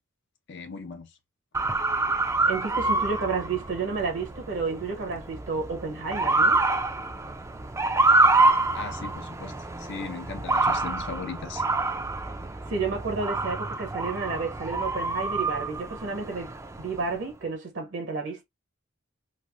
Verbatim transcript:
eh, muy humanos. Entonces intuyo que habrás visto, yo no me la he visto, pero intuyo que habrás visto Oppenheimer, ¿no? Ah, sí, por supuesto. Sí, me encantan mucho, de mis favoritas. Sí, yo me acuerdo de esa época que salieron a la vez, salieron Oppenheimer y Barbie. Yo personalmente vi Barbie, que no sé si también te la viste.